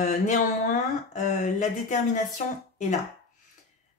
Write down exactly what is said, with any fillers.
Euh, néanmoins, euh, la détermination est là.